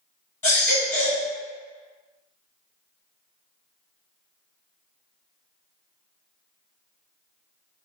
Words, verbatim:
(no speech)